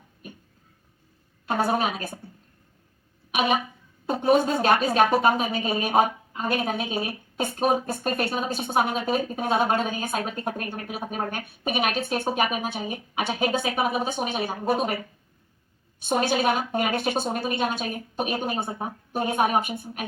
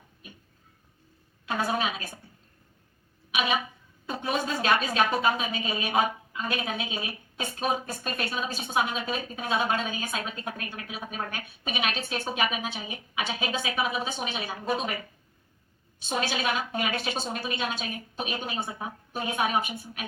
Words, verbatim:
समझ में आना कैसे। अगला तो क्लोज दिस गैप, इस गैप को कम करने के लिए और आगे निकलने के लिए किसको किसको फेस मतलब किस चीज को सामना करते हुए इतने ज्यादा बढ़ रहे हैं साइबर के खतरे, इंटरनेट के जो खतरे बढ़ रहे हैं, तो यूनाइटेड स्टेट्स को क्या करना चाहिए। अच्छा, हिट द सेट का मतलब होता है सोने चले जाना, गो टू बेड, सोने चले जाना। यूनाइटेड स्टेट्स को सोने तो नहीं जाना चाहिए, तो ए तो नहीं हो सकता। तो ये सारे ऑप्शंस